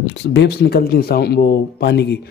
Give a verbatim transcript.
Waves निकलती हैं वो पानी की।